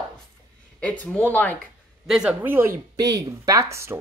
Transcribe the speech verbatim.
It's more like there's a really big backstory.